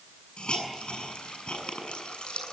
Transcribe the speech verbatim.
(no speech)